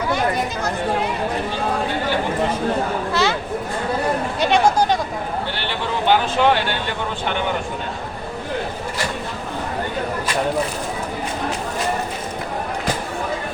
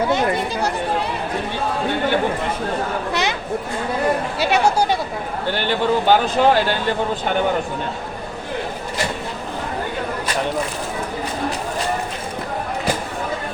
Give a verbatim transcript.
হ্যাঁ এটা কত এটা কত এটা নিলে পড়বো বারোশো এটা নিলে পড়বো সাড়ে বারোশো না সাড়ে বারোশো